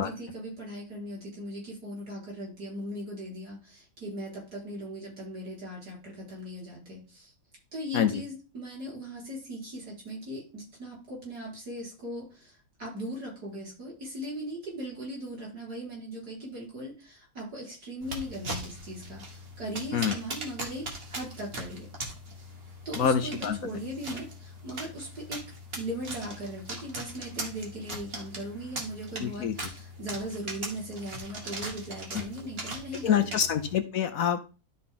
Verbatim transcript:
होती थी, कभी पढ़ाई करनी होती थी मुझे कि फ़ोन उठाकर रख दिया, मम्मी को दे दिया कि मैं तब तक नहीं लूँगी जब तक मेरे चार चैप्टर ख़त्म नहीं हो जाते। तो ये हाँ जी। चीज़ मैंने वहाँ से सीखी सच में कि जितना आपको अपने आप से इसको आप दूर रखोगे इसको, इसलिए भी नहीं कि बिल्कुल ही दूर रखना, वही मैंने जो कही कि बिल्कुल आपको एक्सट्रीम भी नहीं करना है इस चीज़ का। करिए हुँ, इस्तेमाल मगर एक हद तक करिए। तो बहुत उसको अच्छी बात बताई। छोड़िए भी मत, मगर उस पे एक लिमिट लगा कर रखिए कि बस मैं इतनी देर के लिए यही काम करूँगी, या मुझे कोई जी, बहुत जी। ज़्यादा ज़रूरी मैसेज आएगा मैं तो भी रिप्लाई करूँगी, नहीं तो मैं नहीं लेकिन अच्छा करूँगी। संक्षेप में आप